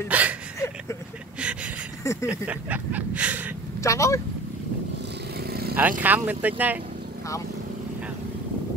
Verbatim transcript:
Chào ơi. Anh khám bên tích đây. Không.